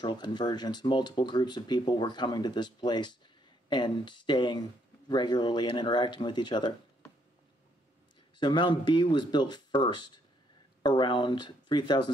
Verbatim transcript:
convergence. Multiple groups of people were coming to this place and staying regularly and interacting with each other. So Mound B was built first around three thousand